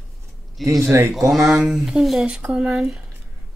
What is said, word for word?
Quins ei coman? Quins és coman?